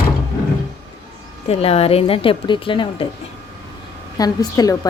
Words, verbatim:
తెల్లవారిందంటే ఎప్పుడు ఇట్లనే ఉంటుంది, కనిపిస్తే లోపల